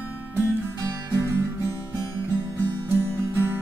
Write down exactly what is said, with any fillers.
(no speech)